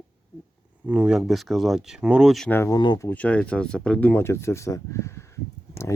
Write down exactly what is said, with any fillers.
ну як би сказати, морочне, воно, виходить, це придумати це все.